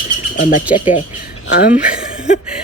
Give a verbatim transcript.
or machete. Um,